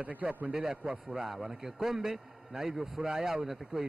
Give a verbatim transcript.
Inatakiwa kuendelea kuwa furaha wanawake kombe, na hivyo furaha yao inatakiwa